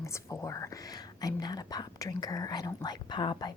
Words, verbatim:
for. I'm not a pop drinker. I don't like pop. I